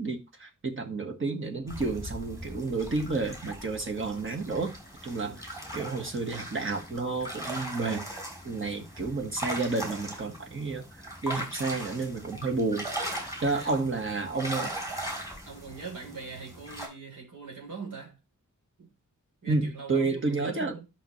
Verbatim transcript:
Đi đi tầm nửa tiếng để đến trường, xong rồi, kiểu, nửa tiếng về mà trời Sài Gòn nắng nữa. Nói chung là, kiểu, hồi xưa đi học đại học nó cũng mệt, này, kiểu, mình xa gia đình mà mình còn phải, ơ, đi học xa nữa nên mình cũng hơi buồn. Đó, ông là ông, ơ Ông còn nhớ bạn bè thầy cô gì thầy cô nào trong đó hông ta? Ghê ừm, chuyện lâu lắm tui rồi tui hông nhớ gặp. chớ.